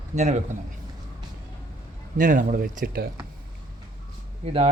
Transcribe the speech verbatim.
ഇങ്ങനെ വെക്കുന്നു. ഇങ്ങനെ നമ്മൾ വെച്ചിട്ട് ഈ